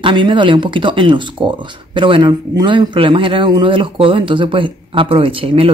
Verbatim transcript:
A mí me dolía un poquito en los codos, pero bueno, uno de mis problemas era uno de los codos, entonces pues aproveché y me lo